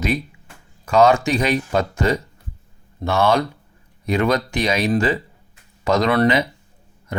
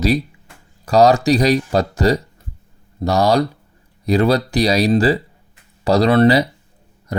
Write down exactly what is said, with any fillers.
தி கார்த்திகை பத்து நாள் இருபத்தி ஐந்து பதினொன்று